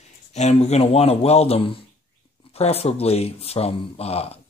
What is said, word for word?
And we're going to want to weld them preferably from uh,